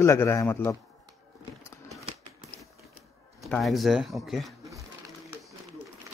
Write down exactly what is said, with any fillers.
लग रहा है, मतलब टैग्स है। ओके